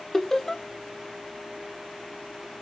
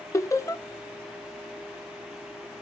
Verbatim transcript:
(no speech)